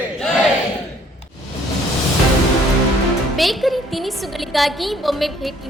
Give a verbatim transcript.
bakery ತಿನಿಸುಗಳಿಗಾಗಿ ಒಮ್ಮೆ ಭೇಟಿ